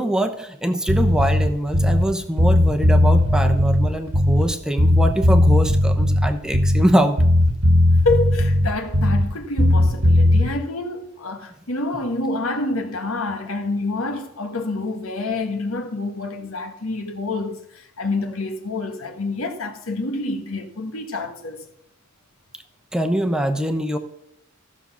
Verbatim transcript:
What? Instead of wild animals, I was more worried about paranormal and ghost thing. What if a ghost comes and takes him out? that that could be a possibility. I mean, uh, you know, you are in the dark and you are out of nowhere. You do not know what exactly it holds. I mean, the place holds. I mean, yes, absolutely, there could be chances. Can you imagine your